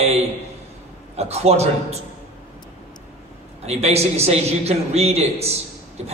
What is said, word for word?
a, a quadrant. And he basically says you can read it